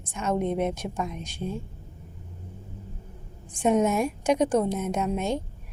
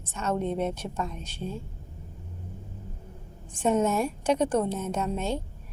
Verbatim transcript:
စာအုပ်လေးပဲဖြစ်ပါတယ်ရှင်ဇလန်တက္ကသိုလ်နန္ဒမိတ်